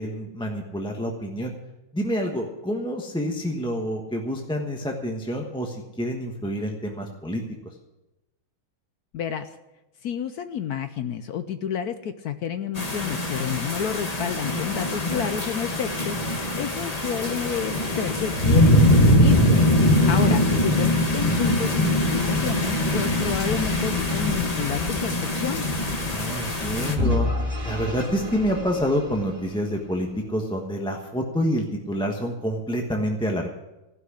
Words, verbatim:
en manipular la opinión. Dime algo, ¿cómo sé si lo que buscan es atención o si quieren influir en temas políticos? Verás, si usan imágenes o titulares que exageren emociones, pero no lo respaldan con datos claros en el texto, eso suele ser que quieren influir. Ahora, si repiten puntos y justificaciones, pues probablemente buscan manipular tu percepción. Entiendo. La verdad es que me ha pasado con noticias de políticos donde la foto y el titular son completamente alarma.